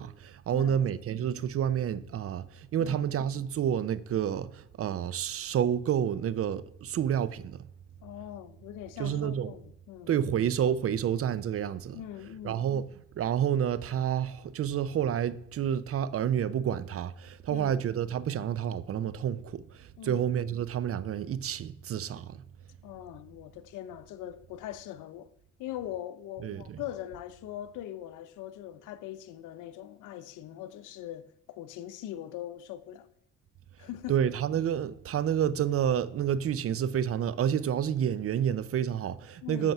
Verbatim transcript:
然后呢，每天就是出去外面啊、呃，因为他们家是做那个呃收购那个塑料瓶的，哦，有点像就是那种收购，嗯对回收回收站这个样子的。嗯嗯然后然后呢，他就是后来就是他儿女也不管他，他后来嗯觉得他不想让他老婆那么痛苦，最后嗯，面就是他们两个人一起自杀了。哦，我的天呐，这个不太适合我，因为我我对对对。我个人来说，对于我来说，这种太悲情的那种爱情或者是苦情戏，我都受不了。对，他那个他那个真的那个剧情是非常的，而且主要是演员演的非常好。那个